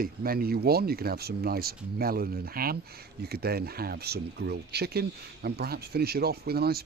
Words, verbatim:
Menu one, you can have some nice melon and ham. You could then have some grilled chicken and perhaps finish it off with a nice